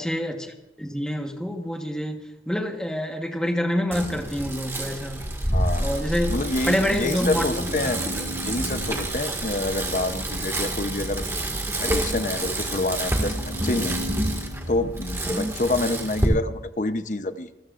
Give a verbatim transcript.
अच्छे अच्छे जिए उसको वो चीज़ें मतलब अ, रिकवरी करने में मदद करती हैं उन लोगों को ऐसा। हाँ, और जैसे मतलब यही बड़े-बड़े यही जो स्टेप्स मॉड हो सकते हैं, यही स्टेप्स हो सकते हैं अ, अगर बात सिगरेट या कोई भी अगर एडिक्शन है, अगर उसे छुड़वाना है, मतलब अच्छे नहीं है। तो बच्चों का मैंने सुना है कि अगर हम उन्हें कोई भी चीज़ अभी